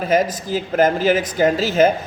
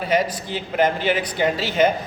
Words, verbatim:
है जिसकी एक प्राइमरी और एक सेकेंडरी है।